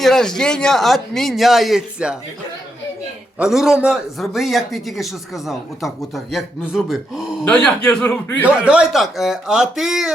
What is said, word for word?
рождення відміняється. А ну, Рома, зроби, як ти тільки що сказав. Отак, отак. Як, ну зроби. Да як я зроблю? Давай так, а ти...